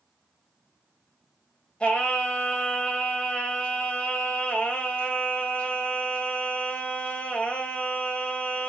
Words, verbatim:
(no speech)